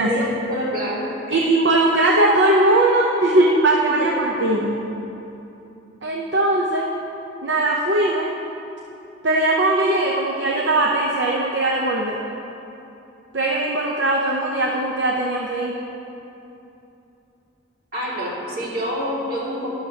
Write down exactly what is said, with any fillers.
Involucrate a todo el mundo para que vaya contigo. Entonces, nada, fuimos. Pero ya cuando yo llegué, como que ya yo estaba tensa, yo no quería devolver. Pero ellos involucraron a todo el mundo y ya como que ya tenían que ir. Ah, no, si yo, yo